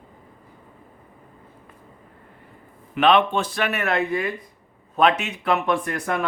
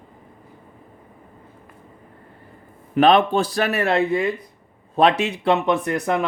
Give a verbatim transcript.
Now question arises, what is compensation